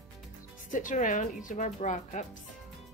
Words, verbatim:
stitch around each of our bra cups.